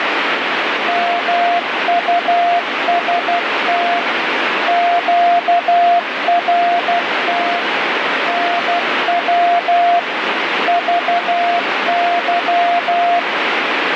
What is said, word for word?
(no speech)